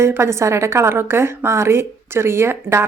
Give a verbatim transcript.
പഞ്ചസാരയുടെ കളറൊക്കെ മാറി ചെറിയ ഡാർക്ക്